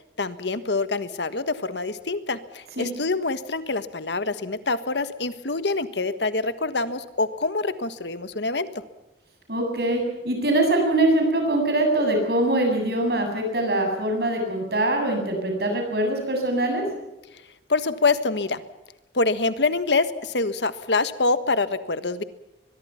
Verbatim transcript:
También puedo organizarlos de forma distinta. Sí. Estudios muestran que las palabras y metáforas influyen en qué detalles recordamos o cómo reconstruimos un evento. Ok. ¿Y tienes algún ejemplo concreto de cómo el idioma afecta la forma de contar o interpretar recuerdos personales? Por supuesto, mira, por ejemplo, en inglés se usa flashbulb para recuerdos